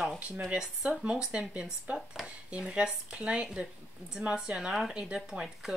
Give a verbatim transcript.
Donc, il me reste ça, mon Stampin' Spot. Il me reste plein de dimensionneurs et de points de colle.